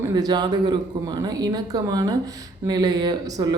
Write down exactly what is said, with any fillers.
இந்த ஜாதகருக்குமான இணக்கமான நிலையை சொல்ல